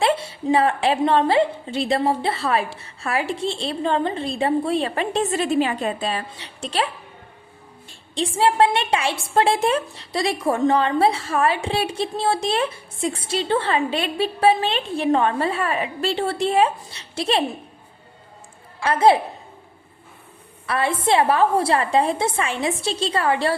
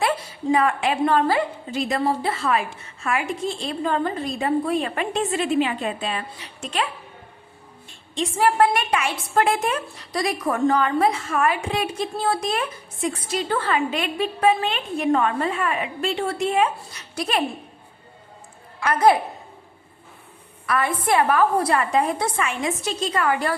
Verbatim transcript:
Abnormal rhythm of the heart, heart की abnormal rhythm को ही अपन डिसरिथमिया कहते हैं। ठीक है, इसमें अपन ने टाइप्स पढ़े थे। तो देखो नॉर्मल हार्ट रेट कितनी होती है, सिक्सटी टू हंड्रेड बीट पर मिनट, ये नॉर्मल हार्ट बीट होती है। ठीक है, अगर इससे अबाव हो जाता है तो साइनस टेकिकार्डिया